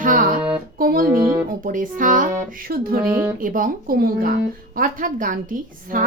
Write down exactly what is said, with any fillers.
ধা কোমল নি, ওপরে সা শুদ্ধ রে এবং কোমল গা, অর্থাৎ গানটি সা